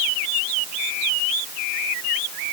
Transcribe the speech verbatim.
(no speech)